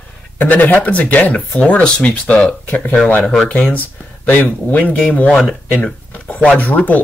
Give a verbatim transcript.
And then it happens again. Florida sweeps the Carolina Hurricanes. They win game one in quadruple